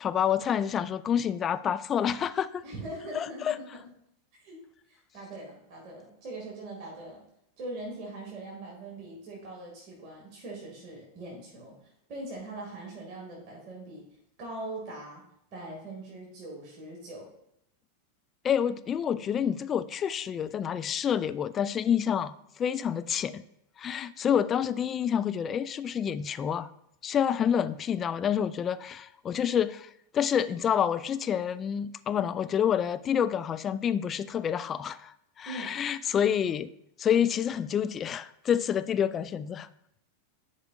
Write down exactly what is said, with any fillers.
好吧，我差点就想说恭喜你答答错了。答对了，答对了，这个是真的答对了。就人体含水量百分比最高的器官确实是眼球，并且它的含水量的百分比高达百分之九十九。哎，我因为我觉得你这个我确实有在哪里涉猎过，但是印象非常的浅，所以我当时第一印象会觉得，哎，是不是眼球啊？虽然很冷僻，你知道吗？但是我觉得我就是，但是你知道吧？我之前哦不能，我觉得我的第六感好像并不是特别的好，嗯，所以所以其实很纠结这次的第六感选择。